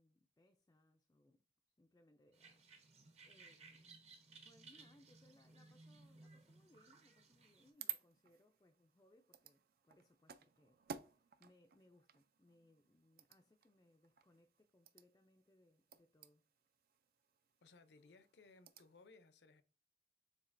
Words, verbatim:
pesas o simplemente eh, pues nada, entonces la, la paso la paso muy bien, la paso muy bien y lo considero pues un hobby porque por eso pues porque me, me gusta, me, me hace que me desconecte completamente de, de todo. O sea, dirías que tu hobby es hacer